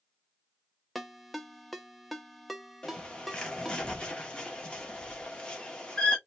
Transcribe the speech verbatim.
(no speech)